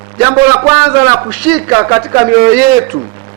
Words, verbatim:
Jambo la kwanza la kushika katika mioyo yetu